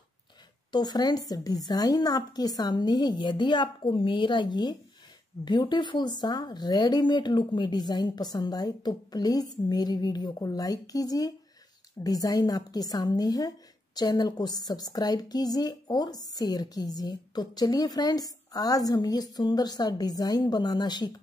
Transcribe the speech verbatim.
तो friends design आपके सामने है। यदि आपको मेरा ये ब्यूटीफुल सा रेडीमेड लुक में डिजाइन पसंद आए तो प्लीज मेरी वीडियो को लाइक कीजिए। डिजाइन आपके सामने है, चैनल को सब्सक्राइब कीजिए और शेयर कीजिए। तो चलिए फ्रेंड्स आज हम ये सुंदर सा डिजाइन बनाना सीखते हैं।